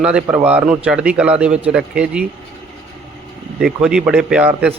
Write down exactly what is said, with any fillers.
ਉਹਨਾਂ ਦੇ ਪਰਿਵਾਰ ਨੂੰ ਚੜ੍ਹਦੀ ਕਲਾ ਦੇ ਵਿੱਚ ਰੱਖੇ ਜੀ। ਦੇਖੋ ਜੀ, ਬੜੇ ਪਿਆਰ ਤੇ